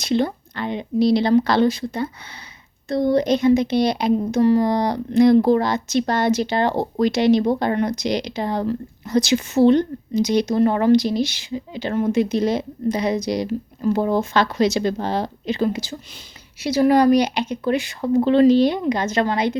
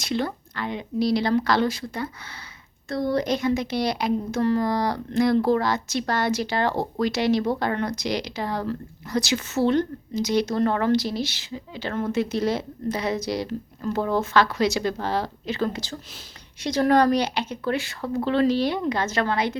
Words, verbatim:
ছিল আর নিয়ে নিলাম কালো সুতা। তো এখান থেকে একদম গোড়া চিপা যেটা ওইটাই নিব, কারণ হচ্ছে এটা হচ্ছে ফুল, যেহেতু নরম জিনিস এটার মধ্যে দিলে দেখা যায় যে বড় ফাঁক হয়ে যাবে বা এরকম কিছু, সেজন্য আমি এক এক করে সবগুলো নিয়ে গাজরা বানাইতে